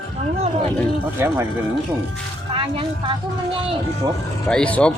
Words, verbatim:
เขาแถมให้กันมันส่งปลายังปลาทุ่มมันใหญ่ปลาอีสบ